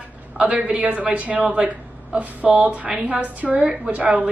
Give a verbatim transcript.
other videos on my channel of like a full tiny house tour, which I will